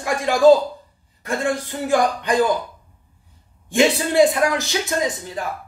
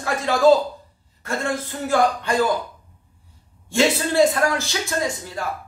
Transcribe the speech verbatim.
까지라도 그들은 순교하여 예수님의 사랑을 실천했습니다.